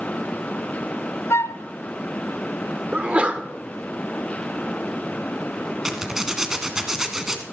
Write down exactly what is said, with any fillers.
(no speech)